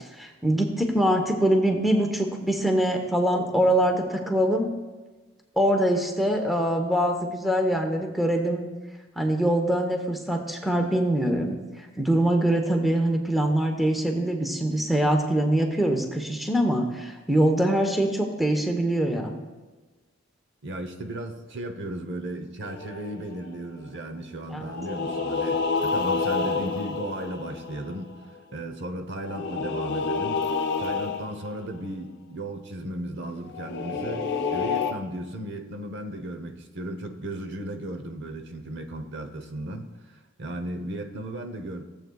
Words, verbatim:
Gittik mi artık böyle bir, bir buçuk, bir sene falan oralarda takılalım. Orada işte e, bazı güzel yerleri görelim. Hani yolda ne fırsat çıkar bilmiyorum. Duruma göre tabii hani planlar değişebilir. Biz şimdi seyahat planı yapıyoruz kış için ama yolda her şey çok değişebiliyor ya. Ya işte biraz şey yapıyoruz, böyle çerçeveyi belirliyoruz yani şu anda, anlıyor musun? Hani e, tamam, sen dedin ki doğayla başlayalım. E, sonra Tayland'la devam edelim. Tayland'dan sonra da bir yol çizmemiz lazım kendimize. E, Vietnam diyorsun. Vietnam'ı ben de görmek istiyorum. Çok göz ucuyla gördüm böyle, çünkü Mekong Deltası'ndan. Yani Vietnam'ı ben de gör